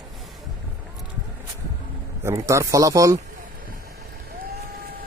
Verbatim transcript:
এবং তার ফলাফল